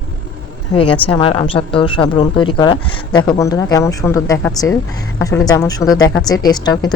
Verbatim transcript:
হয়ে গেছে আমার আমসত্ত্ব সব রোল তৈরি করা। দেখো বন্ধুরা কেমন সুন্দর দেখাচ্ছে, আসলে যেমন সুন্দর দেখাচ্ছে টেস্টটাও কিন্তু